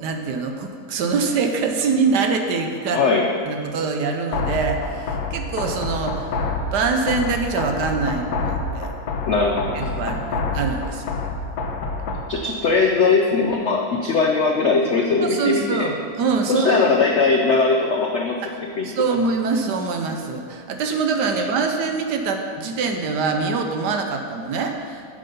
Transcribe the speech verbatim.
なんていうの、その生活に慣れていくかみたいなことをやるので、結構その番宣だけじゃ分かんないのって結構あるんですよ。じゃあちょっと映像ですね、まあ、いちわにわぐらいそれぞれ見てみて、そうそうそう、うん、そしたら大体流れとか分かりますか？そう思います、そう思います。私もだからね、番宣見てた時点では見ようと思わなかったのね。